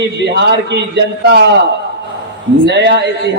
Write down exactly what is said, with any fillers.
बिहार की जनता नया इतिहास